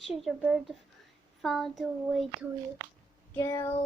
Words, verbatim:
The bird found a way to jail.